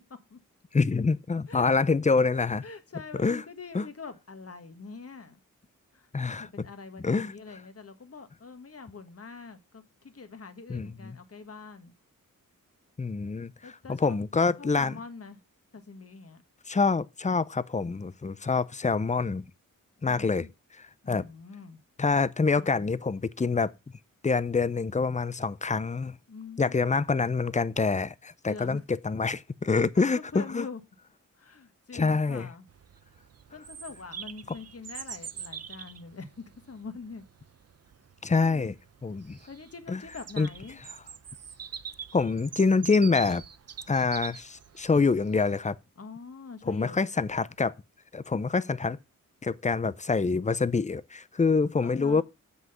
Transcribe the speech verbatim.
อ๋อร้านเทนโจเนี่ยแหละฮะ ใช่วันนี้ก็ดีวันนี้ก็แบบอะไรเนี่ยมันเป็นอะไรวันนี้อะไรเงี้ยแต่เราก็บอกเออไม่อยากบ่นมากก็ขี้เกียจไปหาที่อื่นเหมือนกันเอาอืมใกล้บ้านอืมแล้วแล้วชอบของผมก็ชอบพวกแซร้านลมอนไหมซาซิมิอย่างเงี้ยชอบชอบครับผมผมชอบแซลมอนมากเลยเอออืมถ้าถ้ามีโอกาสนี้ผมไปกินแบบเดือนเดือนหนึ่งก็ประมาณสองครั้งอือยากจะมากกว่านั้นเหมือนกันแต่แต่เปลือง ก็ต้องเก็บตังค์ไว้ ก็เปลืองอยู่จ ริงใช่ค่ะก็จะสนุกอ่ะมันก็มันกินได้หลายหลายจานอยู่เลยก็แซลมอนเนี่ยใช่ผมแล้วนี่จิ้มน้ำจิ้มแบบไหนมัน ผมจิ้มน้ำจิ้มแบบอ่าโชยุอย่างเดียวเลยครับอ๋อโชยุผมไม่ค่อยสันทัดกับผมไม่ค่อยสันทัดกับการแบบใส่วาซาบิคือผมไม่รู้ว่าอ๋อเหรอ